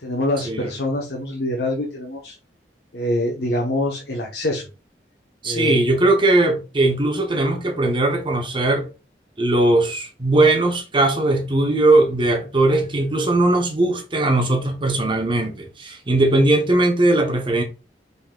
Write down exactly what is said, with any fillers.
tenemos las Sí. personas, tenemos el liderazgo y tenemos, eh, digamos, el acceso. Sí, Eh, yo creo que, que incluso tenemos que aprender a reconocer los buenos casos de estudio de actores que incluso no nos gusten a nosotros personalmente, independientemente de la preferencia